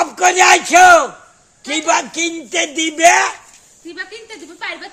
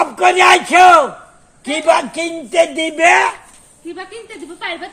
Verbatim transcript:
করে আইছো কিবা কিনতে দিবে কিবা কিনতে দিব পারবে